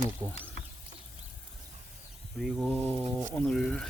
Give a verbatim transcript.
거고, 그리고 오늘